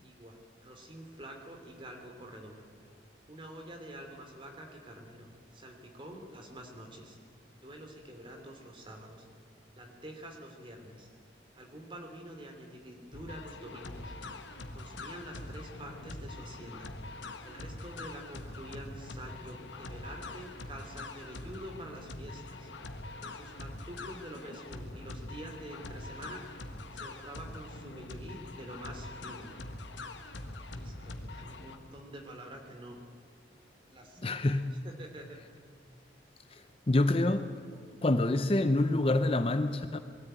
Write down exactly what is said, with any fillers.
antigua, rocín flaco y galgo corredor, una olla de algo más vaca que carnero, salpicón las más noches, duelos y quebrantos los sábados, lentejas los viernes, algún palomino de añadidura los domingos. Consumían las tres partes de su hacienda, el resto de la construían sayo de velarte, calzas de velludo para las fiestas, con sus pantuflos de lo mismo, y los días de entre semana se honraba con su vellorí de lo más fino. Un montón de palabras que no las... Yo creo, cuando dice en un lugar de la Mancha,